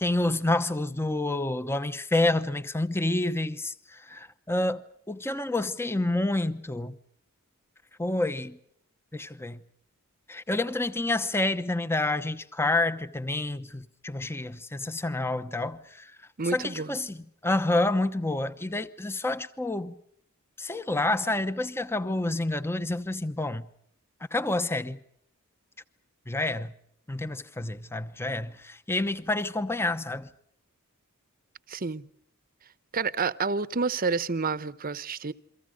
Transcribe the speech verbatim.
Tem os, nossa, os do, do Homem de Ferro também, que são incríveis. Ah, o que eu não gostei muito foi. Deixa eu ver. Eu lembro também, tem a série também da Agente Carter também, que tipo, achei sensacional e tal. Só Muito que, tipo boa. assim, aham, muito boa. E daí, só, tipo, sei lá, sabe? Depois que acabou Os Vingadores, eu falei assim, bom, acabou a série. Já era. Não tem mais o que fazer, sabe? Já era. E aí eu meio que parei de acompanhar, sabe? Sim. Cara, a, a última série, assim, Marvel que eu assisti.